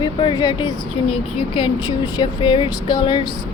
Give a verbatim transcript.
Paper jet is unique. You can choose your favorite colors.